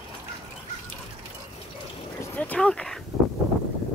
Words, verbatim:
Where's the Tatanka?